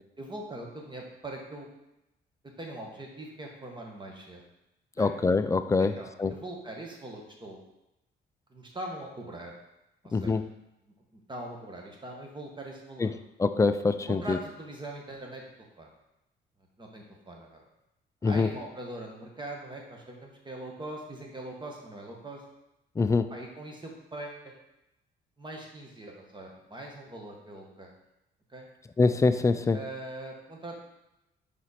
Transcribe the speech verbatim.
Eu vou com a com a mulher para que eu eu tenho um objetivo que é reformar-me mais cedo, ok? Ok, ok, Então, eu sim. vou alocar esse valor que estou que me estavam a cobrar, ou seja, Uhum. me estavam a cobrar e estavam, eu vou alocar esse Sim, valor. ok, faz sentido. Contratos de televisão, internet e telefone. Não tenho telefone agora. Há aí uma Uhum, operadora no mercado, não é? Que nós sabemos que é low cost, dizem que é low cost, mas não é low cost. Pá, uhum. e com isso eu preparei mais quinze euros, olha, mais um valor para eu alocar, ok? Sim, sim, sim, sim. Ah, contrato